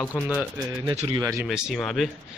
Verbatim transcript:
Balkonda e, ne tür güvercin besleyeyim abi?